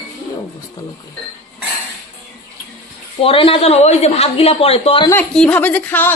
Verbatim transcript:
কি অবস্থা লোকের পরে না জানো ওই যে ভাত গিলা পরে তোরা না কিভাবে যে খাওয়া